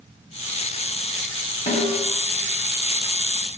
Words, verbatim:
(no speech)